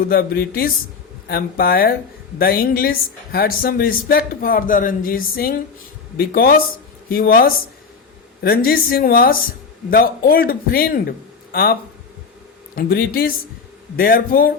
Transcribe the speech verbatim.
to the British Empire, the English had some respect for the Ranjit Singh because he was Ranjit Singh was the old friend of British. Therefore,